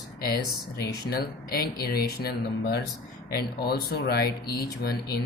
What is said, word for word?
as rational and irrational numbers, and also write each one in